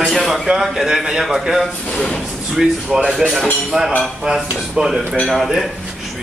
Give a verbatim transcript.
Avocat, Kadel Maya Avocat, situé sur le bord de la baie de la Rivière en face du spa le Finlandais.